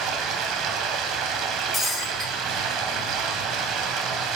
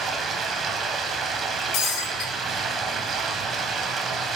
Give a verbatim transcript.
(no speech)